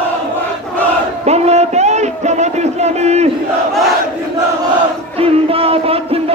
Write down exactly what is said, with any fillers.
বাংলাদেশ জামাত ইসলামী জিন্দাবাদ জিন্দাবাদ।